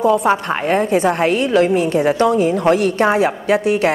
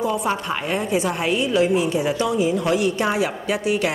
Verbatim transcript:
個發牌咧，其實喺裡面其實當然可以加入一啲嘅